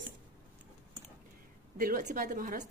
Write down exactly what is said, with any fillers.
دلوقتي بعد ما هرست